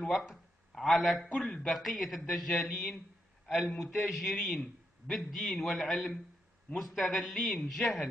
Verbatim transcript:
الوقت على كل بقية الدجالين المتاجرين بالدين والعلم، مستغلين جهل